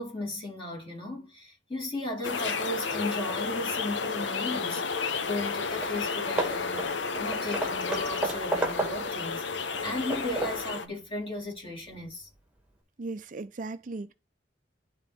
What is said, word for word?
of missing out, you know. You see other couples enjoying the simple moments, going to cafes together, not taking work, celebrating birthdays, and you realize how different your situation is. Yes, exactly.